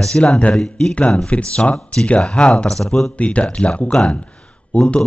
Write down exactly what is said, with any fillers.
Penghasilan dari iklan feedshot jika hal tersebut tidak dilakukan. Untuk